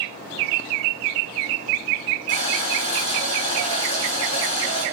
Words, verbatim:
(no speech)